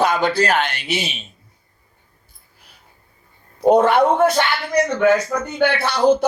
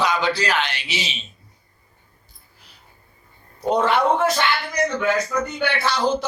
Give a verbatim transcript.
కాబట్టి आएंगी। और राहु के साथ में बृहस्पति बैठा हो तो